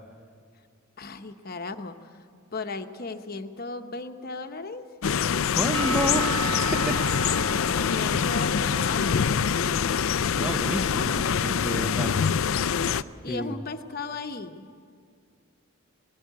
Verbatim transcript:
Ay, carajo. ¿Por ahí qué? ¿ciento veinte dólares? ¿Cuándo? No, buenísimo. De verdad. ¿Y es un Eh, pescado ahí?